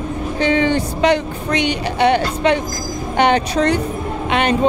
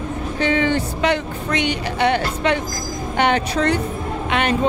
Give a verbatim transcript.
who spoke free, uh, spoke uh, truth and